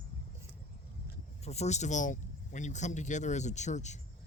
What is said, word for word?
For first of all, when you come together as a church,